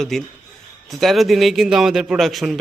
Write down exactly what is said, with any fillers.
দিন, তো তেরো দিনেই কিন্তু আমাদের প্রোডাকশন